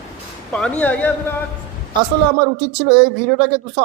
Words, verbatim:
পানি আগে আসলে আমার উচিত ছিল এই ভিডিওটাকে দুশো